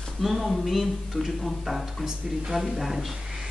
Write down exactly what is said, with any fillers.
no momento de contato com a espiritualidade.